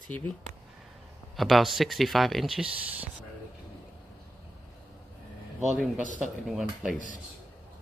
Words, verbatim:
T V, about sixty-five inches. Volume got stuck in one place.